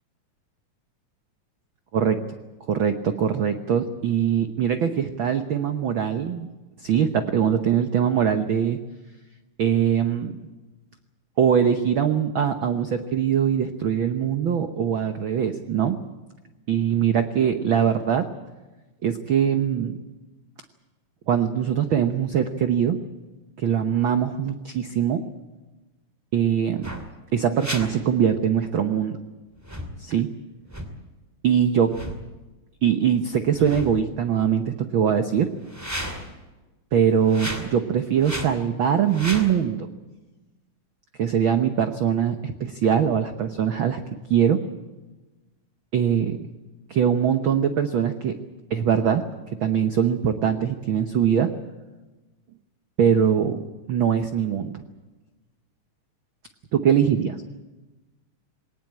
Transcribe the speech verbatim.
Correcto, correcto, correcto. Y mira que aquí está el tema moral, sí, esta pregunta tiene el tema moral de em, o elegir a un, a, a un ser querido y destruir el mundo o al revés, ¿no? Y mira que la verdad es que mm, cuando nosotros tenemos un ser querido, que lo amamos muchísimo, eh, esa persona se convierte en nuestro mundo, ¿sí? Y yo, y, y sé que suena egoísta nuevamente esto que voy a decir, pero yo prefiero salvar mi mundo, que sería mi persona especial o a las personas a las que quiero, eh, que un montón de personas que es verdad que también son importantes y tienen su vida, pero no es mi mundo. ¿Tú qué elegirías?